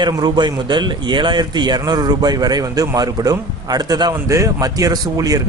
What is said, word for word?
ஆயிரம் ரூபாய் முதல் ஏழாயிரத்தி இருநூறு ரூபாய் வரை வந்து மாறுபடும். அடுத்ததா வந்து மத்திய அரசு ஊழியர்கள்